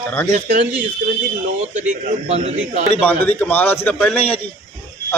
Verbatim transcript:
ਕਰਾਂਗੇ। ਜਸਕਰਨ ਜੀ ਜਸਕਰਨ ਜੀ ਨੌ ਤਰੀਕ ਨੂੰ ਬੰਦ ਦੀ ਕਾਰ ਬੰਦ ਦੀ ਕਮਾਲ ਅਸੀਂ ਤਾਂ ਪਹਿਲਾਂ ਹੀ ਆ ਜੀ